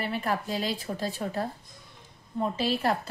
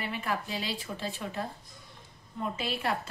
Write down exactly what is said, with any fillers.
मी कापलेलं आहे छोटं छोटं, मोठेही कापता